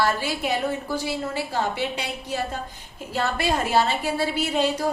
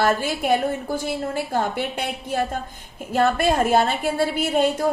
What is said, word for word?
आर्य कह लो इनको, जो इन्होंने कहाँ पे अटैक किया था, यहाँ पे हरियाणा के अंदर भी रहे थे